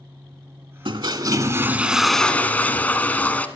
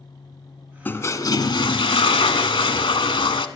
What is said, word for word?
(no speech)